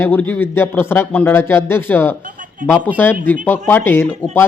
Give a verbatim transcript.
गुरुजी विद्या प्रसारक मंडळाचे अध्यक्ष बापूसाहेब दीपक पाटील, उपाध्यक्ष